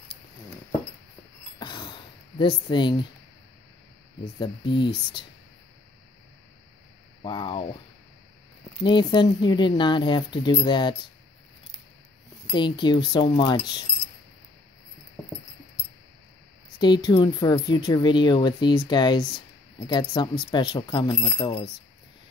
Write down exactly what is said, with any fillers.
This thing is the beast. Wow. Nathan, you did not have to do that. Thank you so much. Stay tuned for a future video with these guys. I got something special coming with those.